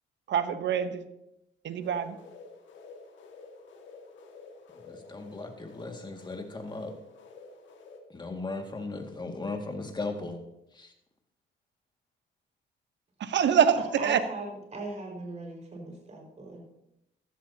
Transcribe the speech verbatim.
Prophet Brandon, anybody? Just don't block your blessings. Let it come up. Don't run from the don't run from the scalpel. I love that. I have, I have been running from the scalpel.